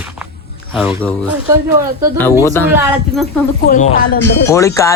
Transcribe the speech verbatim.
ಕೋಳಿ ಕಾಲು